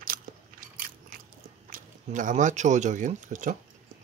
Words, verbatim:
아마추어적인, 그렇죠?